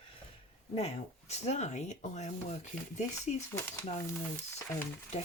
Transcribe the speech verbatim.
Now, today I am working, this is what's known as um,